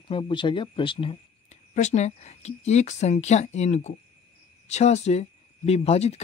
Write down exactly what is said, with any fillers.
में पूछा गया प्रश्न है। प्रश्न है कि एक संख्या n को छह से विभाजित